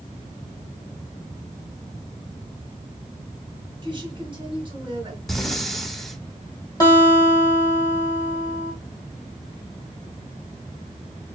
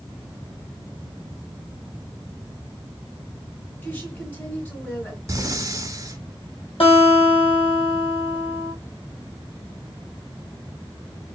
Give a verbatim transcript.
You should continue to live at